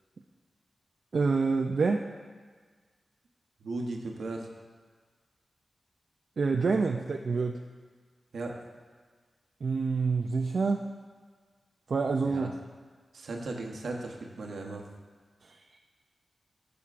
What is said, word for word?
Eee, ve Rudy Gobert. Äh, Draymond stacken wird. Ja. Hm, sicher? Weil also. Ja. Center gegen Center spielt man ja immer.